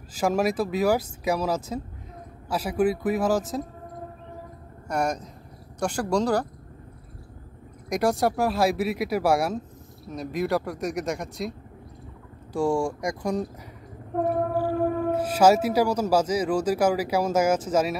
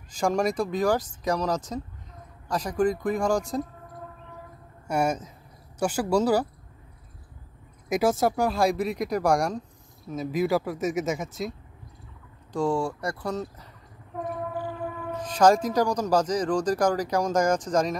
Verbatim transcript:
সম্মানিত ভিউয়ার্স, কেমন আছেন? আশা করি খুবই ভালো আছেন। দর্শক বন্ধুরা, এটা হচ্ছে আপনার হাই ব্রিকেটের বাগান। ভিউটা আপনাদেরকে দেখাচ্ছি। তো এখন সাড়ে তিনটার মতন বাজে, রোদের কারণে কেমন দেখা যাচ্ছে জানি না।